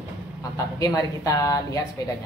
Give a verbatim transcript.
Mantap. Oke, mari kita lihat sepedanya.